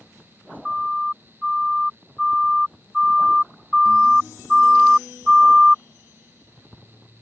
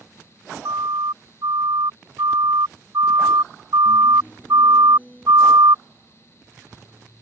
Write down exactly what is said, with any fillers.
(no speech)